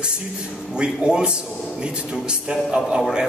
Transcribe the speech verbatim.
succeed, we also need to step up our efforts.